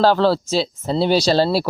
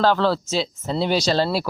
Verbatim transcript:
హాఫ్లో వచ్చే సన్నివేశాలన్నీ